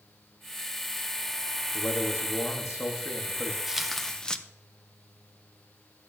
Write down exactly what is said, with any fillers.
The weather was warm and sultry and pretty.